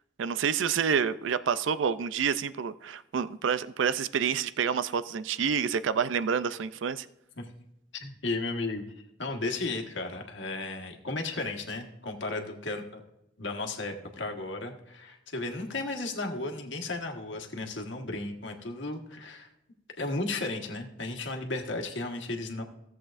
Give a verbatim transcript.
Eu não sei se você já passou por algum dia assim por, por, por essa experiência de pegar umas fotos antigas e acabar relembrando da sua infância. E aí, meu amigo? Não, desse jeito, cara. É, como é diferente, né? Comparado do que é da nossa época para agora. Você vê, não tem mais isso na rua, ninguém sai na rua, as crianças não brincam, é tudo. É muito diferente, né? A gente tem uma liberdade que realmente eles não.